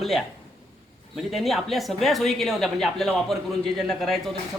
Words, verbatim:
म्हणजे त्यांनी आपल्या सगळ्या सोयी केल्या होत्या, म्हणजे आपल्याला वापर करून जे ज्यांना करायचं होतं